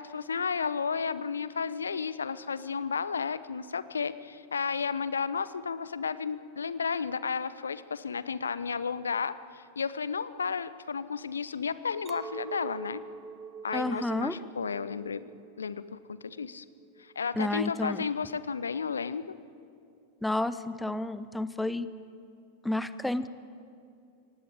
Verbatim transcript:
Falou assim, ah, a Lô e a Bruninha fazia isso, elas faziam balé, que não sei o quê. Aí a mãe dela, nossa, então você deve lembrar ainda. Aí ela foi, tipo assim, né, tentar me alongar. E eu falei, não, para, tipo, eu não consegui subir a perna igual a filha dela, né? Aí uhum. você machucou, eu lembro, lembro por conta disso. Ela até ah, tentou então... fazer em você também, eu lembro. Nossa, então, então foi marcante.